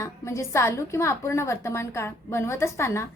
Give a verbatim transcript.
म्हणजे चालू किंवा अपूर्ण वर्तमान काळ बनवत असताना